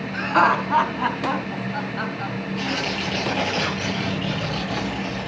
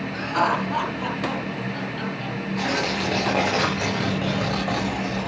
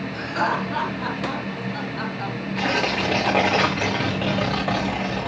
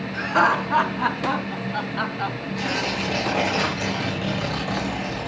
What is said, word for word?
(no speech)